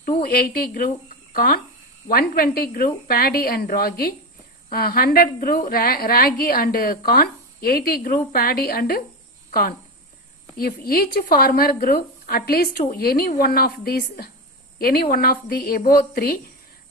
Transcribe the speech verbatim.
two eighty grew corn, one twenty grew paddy and ragi, uh, one hundred grew ra ragi and uh, corn, eighty grew paddy and uh, corn. If each farmer grew at least to any one of these, any one of the above three,